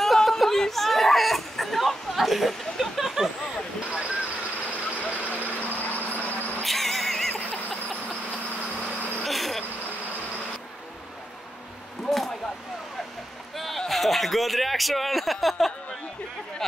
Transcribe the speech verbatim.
Holy shit! Oh my god. Good reaction.